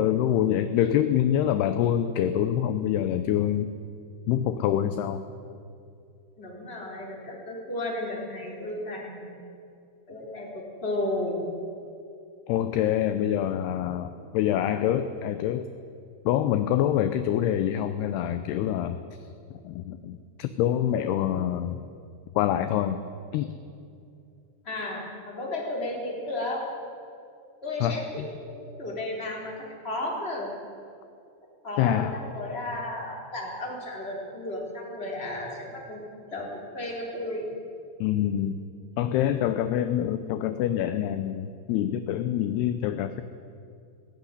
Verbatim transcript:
Ừ, nó buồn vậy. Đợt trước nhớ là bà thua kèo tôi đúng không? Bây giờ là chưa muốn phục thù hay sao? Đúng rồi, đợt trước tôi thua nên đợt này tôi phải tôi phải phục thù. Ok, bây giờ là bây giờ ai trước? Ai trước? Đố mình có đố về cái chủ đề gì không hay là kiểu là thích đố mẹo ờ, qua lại thôi. À, đố về chủ đề gì cũng được. Tôi Hả? sẽ thích chủ đề nào mà thật khó cơ. Khó Chà, xong rồi à, cả ông trả lời không được xong rồi à sẽ bắt chầu cà phê cho tôi. ừm, ok, chào cà phê cũng được, chào cà phê nhẹ nhàng, gì chứ tưởng gì chứ chào cà phê.